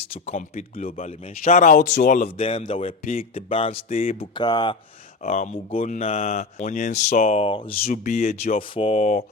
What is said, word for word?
to compete globally, man. Shout out to all of them that were picked: the Banstay, Buka, um, Ugonna, Onyenso, Zubi Ejiofor,